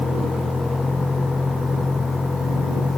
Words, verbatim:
(no speech)